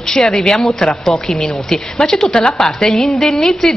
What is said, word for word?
Ci arriviamo tra pochi minuti, ma c'è tutta la parte degli indennizi